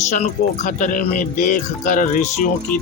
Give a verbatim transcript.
दर्शन को खतरे में देखकर ऋषियों की